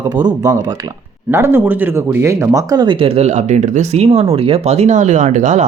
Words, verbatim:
பார்க்க போகிறோம், வாங்க பார்க்கலாம். நடந்து முடிஞ்சிருக்கக்கூடிய இந்த மக்களவை தேர்தல் அப்படின்றது சீமானுடைய பதினாலு ஆண்டு கால